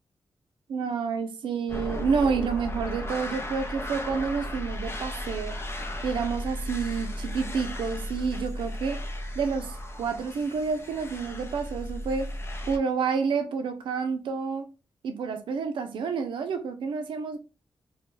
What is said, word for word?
Ay, sí, no, y lo mejor de todo yo creo que fue cuando nos fuimos de paseo y éramos así chiquiticos y yo creo que de los cuatro o cinco días que nos fuimos de paseo eso fue puro baile, puro canto y puras presentaciones, ¿no? Yo creo que no hacíamos